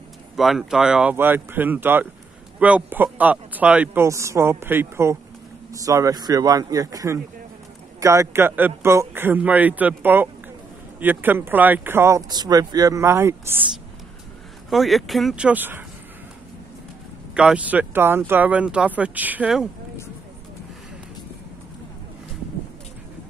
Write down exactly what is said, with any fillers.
when they are opened up. We'll put up tables for people, so if you want you can go get a book and read a book. You can play cards with your mates, or you can just go sit down there and have a chill.